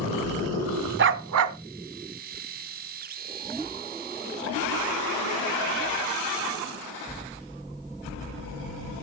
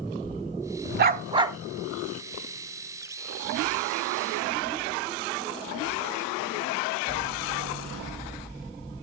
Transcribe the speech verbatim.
(no speech)